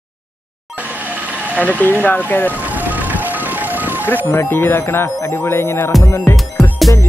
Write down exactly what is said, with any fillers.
എൻ്റെ ടീമിൻ്റെ ആൾക്കാർ ക്രിസ് നമ്മുടെ ടി വി ഇതാക്കണ അടിപൊളി ഇങ്ങനെ ഇറങ്ങുന്നുണ്ട്. ക്രിസ്റ്റൽ